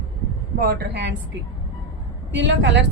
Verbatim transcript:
Border hands కి. దీనిలో colours